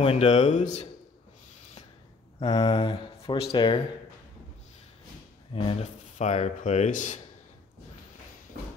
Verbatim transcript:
Windows, uh, forced air, and a fireplace.